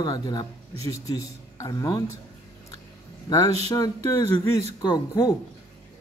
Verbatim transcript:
de la justice allemande, la chanteuse risque gros